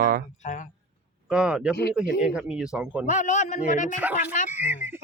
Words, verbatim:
ใครบ้างก็เดี๋ยวพรุ่งนี้ก็เห็นเองครับมีอยู่สองคนว่าโลดมันบ่ได้แม่นความลับ